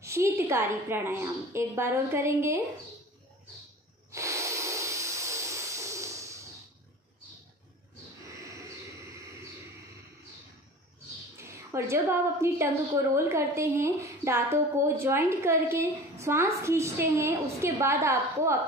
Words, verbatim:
शीतकारी प्राणायाम एक बार और करेंगे। और जब आप अपनी टंग को रोल करते हैं, दांतों को जॉइंट करके श्वास खींचते हैं, उसके बाद आपको